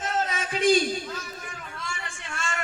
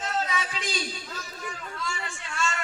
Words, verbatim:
રાખડી